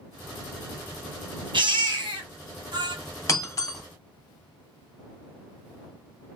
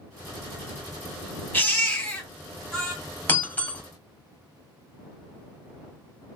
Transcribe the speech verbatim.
(no speech)